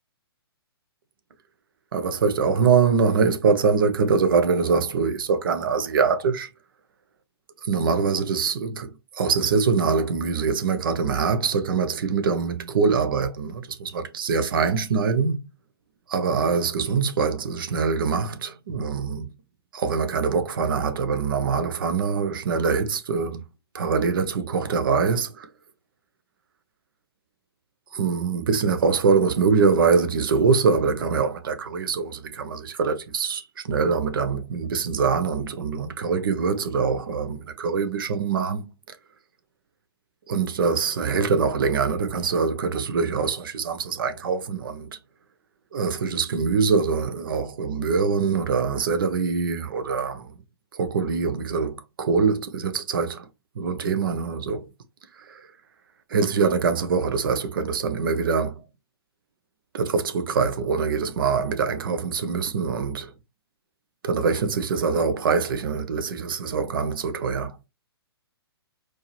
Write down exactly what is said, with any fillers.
Aber was vielleicht auch noch noch 'ne Essbar-Zeit sein könnte, also grad wenn du sagst, du isst auch gerne asiatisch. Normalerweise das k auch das saisonale Gemüse. Jetzt sind wir grad im Herbst, da kann man jetzt viel mit der mit Kohl arbeiten, ne? Das muss man halt sehr fein schneiden, aber A ist gesund, zweitens ist es schnell gemacht, ähm, auch wenn man keine Wokpfanne hat, aber 'ne normale Pfanne, schnell erhitzt, äh, parallel dazu kocht der Reis. Hm, 'n bisschen Herausforderung ist möglicherweise die Soße, aber da kann man ja auch mit der Currysoße die kann man sich relativ s schnell auch mit da mit 'n bisschen Sahne und und und Currygewürz oder auch, ähm, 'ne Currymischung machen. Und das hält dann auch länger, ne? Da kannst du also könntest du durchaus zum Beispiel samstags einkaufen und, äh, frisches Gemüse, also auch Möhren oder Sellerie oder Brokkoli und wie gesagt, Kohl ist ist ja zurzeit so 'n Thema, ne, also hält sich ja 'ne ganze Woche. Das heißt, du könntest dann immer wieder da drauf zurückgreifen, ohne jedes Mal wieder einkaufen zu müssen und dann rechnet sich das also auch preislich, ne? Letztlich ist es auch gar nicht so teuer.